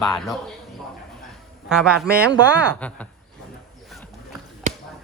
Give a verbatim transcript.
บาทเนาะห้าบาทแม่งบ่